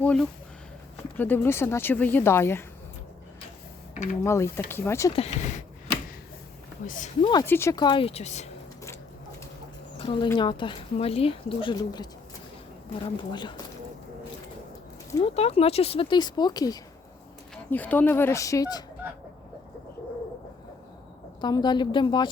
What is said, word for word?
Олю. Придивлюся, наче виїдає. Воно малий такий, бачите? Ось. Ну, а ці чекають ось. Кроленята малі, дуже люблять бараболю. Ну так, наче святий спокій. Ніхто не верещить. Там далі будемо бачити.